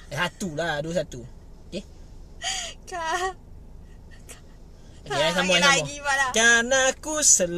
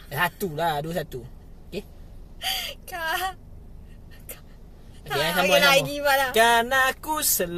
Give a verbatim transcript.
Satu lah, dua satu. Okay. Kak. Okay, okay, sama, sama. Lagi, kan aku sel